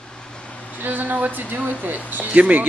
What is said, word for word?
She doesn't know what to do with it. She just give me.